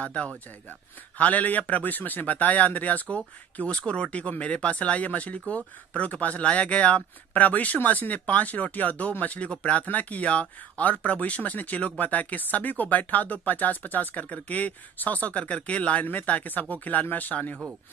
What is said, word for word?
ज़्यादा हो जाएगा। हालेलुया। प्रभु यीशु मसीह ने बताया अंद्रियास को कि उसको रोटी को मेरे पास लाइए, मछली को प्रभु के पास लाया गया। प्रभु यीशु मसीह ने पांच रोटी और दो मछली को प्रार्थना किया और प्रभु यीशु मसीह ने चेलों को बताया कि सभी को बैठा दो, पचास पचास कर करके, सौ सौ कर करके लाइन में, ताकि सबको खिलाने में आसानी हो।